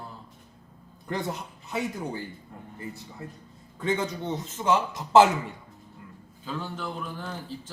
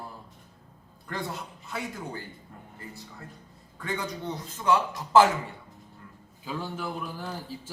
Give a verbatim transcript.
아. 그래서 하, 하이드로웨이 음. H가 하이드로. 그래가지고 흡수가 더 빠릅니다. 음. 결론적으로는 입자